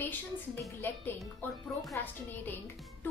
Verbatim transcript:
patients neglecting or procrastinating to